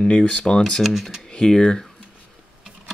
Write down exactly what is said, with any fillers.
New sponson here.